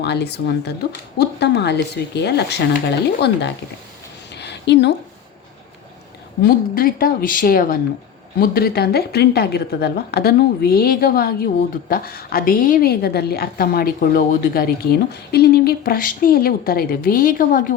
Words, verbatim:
ಆಲಿಸುವಂಥದ್ದು ಉತ್ತಮ ಆಲಿಸುವಿಕೆಯ ಲಕ್ಷಣಗಳಲ್ಲಿ ಒಂದಾಗಿದೆ. ಇನ್ನು ಮುದ್ರಿತ ವಿಷಯವನ್ನು, ಮುದ್ರಿತ ಅಂದರೆ ಪ್ರಿಂಟ್ ಆಗಿರುತ್ತದಲ್ವ, ಅದನ್ನು ವೇಗವಾಗಿ ಓದುತ್ತಾ ಅದೇ ವೇಗದಲ್ಲಿ ಅರ್ಥ ಮಾಡಿಕೊಳ್ಳುವ ಓದುಗಾರಿಕೆಯನ್ನು. ಇಲ್ಲಿ ನಿಮಗೆ ಪ್ರಶ್ನೆಯಲ್ಲೇ ಉತ್ತರ ಇದೆ. ವೇಗವಾಗಿ